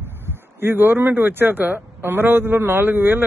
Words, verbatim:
ఈ గవర్నమెంట్ వచ్చాక అమరావతిలో నాలుగు వేల